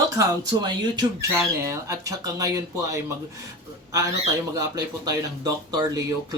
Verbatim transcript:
Welcome to my YouTube channel at saka ngayon po ay mag ano tayo mag-apply po tayo ng Doctor Leo